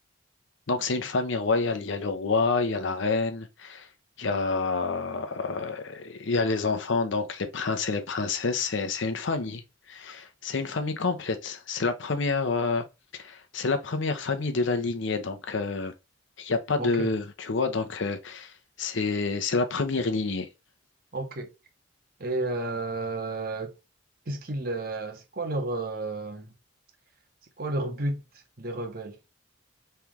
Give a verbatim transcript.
Donc c'est une famille royale, il y a le roi, il y a la reine, il y a il y a les enfants, donc les princes et les princesses, c'est c'est une famille. C'est une famille complète. C'est la première, euh, c'est la première famille de la lignée, donc euh, il n'y a pas Ok, de, tu vois, donc euh, c'est c'est la première lignée. ok. Et euh, qu'est-ce qu'ils, euh, c'est quoi leur, euh, c'est quoi leur but, les rebelles?